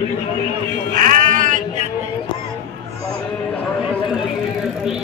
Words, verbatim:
Ah,